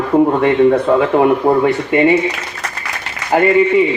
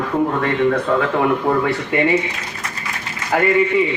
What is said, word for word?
ತುಂಬ ಹೃದಯದಿಂದ ಸ್ವಾಗತವನ್ನು ಕೋರಿ ಬಯಸುತ್ತೇನೆ. ಅದೇ ರೀತಿ